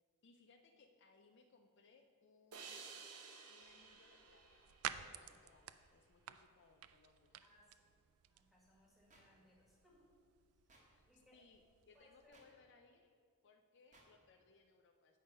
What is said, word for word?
Y fíjate que ahí me compré un, un anillo de plata. Es muy típico de los rusos. Ah, sí. Acá somos semiranderos. ¿Y qué? Sí, que tengo que volver a ir porque lo perdí en Europa.